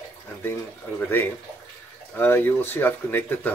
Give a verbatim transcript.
and then over there uh, you will see I've connected the